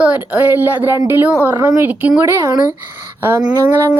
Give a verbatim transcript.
എല്ലാ രണ്ടിലും ഒരെണ്ണം ഇരിക്കും കൂടെയാണ്. ഞങ്ങളങ്ങ്